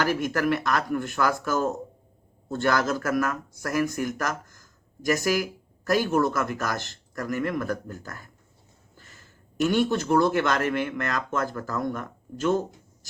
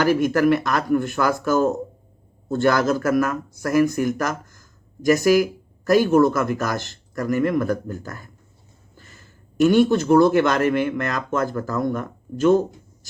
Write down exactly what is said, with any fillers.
हमारे भीतर में आत्मविश्वास का उजागर करना, सहनशीलता जैसे कई गुणों का विकास करने में मदद मिलता है। इन्हीं कुछ गुणों के बारे में मैं आपको आज बताऊंगा जो